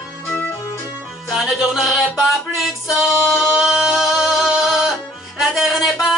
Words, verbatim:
Ça ne tournerait pas plus que ça. La terre n'est pas